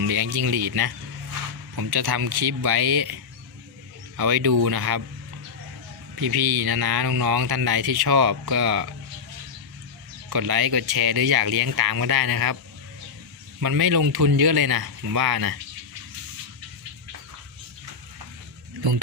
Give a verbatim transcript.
เลี้ยงจิ้งหรีดนะผมจะทำคลิปไว้เอาไว้ดูนะครับพี่ๆน้าๆน้องๆท่านใดที่ชอบก็กดไลค์กดแชร์หรืออยากเลี้ยงตามก็ได้นะครับมันไม่ลงทุนเยอะเลยนะผมว่านะ